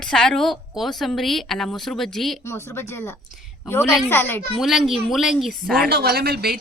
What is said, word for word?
ಸಾರು, ಕೋಸಂಬರಿ ಅಲ್ಲ ಮೊಸರು ಬಜ್ಜಿ ಮೊಸರು ಬಜ್ಜಿ ಅಲ್ಲ ಮೂಲಂಗಿ ಮೂಲಂಗಿ ಮೂಲಂಗಿ ಸಾರು ಒಲೆ ಮೇಲೆ